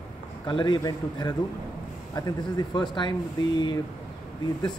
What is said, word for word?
Kallari went to Dehradun. I think this is the first time the, the this